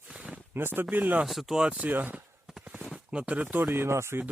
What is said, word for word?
Нестабільна ситуація на території нашої